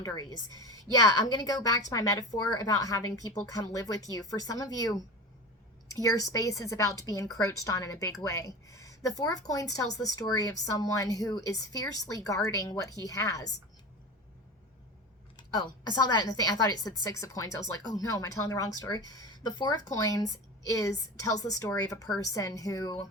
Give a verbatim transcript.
boundaries. Yeah, I'm going to go back to my metaphor about having people come live with you. For some of you, your space is about to be encroached on in a big way. The Four of Coins tells the story of someone who is fiercely guarding what he has. Oh, I saw that in the thing. I thought it said Six of Coins. I was like, oh no, am I telling the wrong story? The Four of Coins is tells the story of a person who